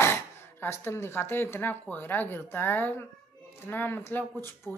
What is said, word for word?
रास्ते में दिखाते हैं, इतना कोहरा गिरता है, इतना मतलब कुछ पूछ